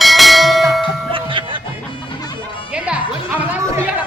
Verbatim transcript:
ஏண்டா அவன்